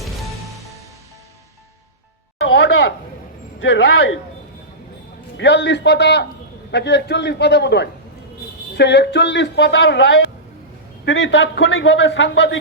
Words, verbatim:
order যে রায় বিয়াল্লিশ পাতা নাকি একচল্লিশ পাতা বোধ হয়, সেই একচল্লিশ পাতার রায় তিনি তাৎক্ষণিকভাবে সাংবাদিক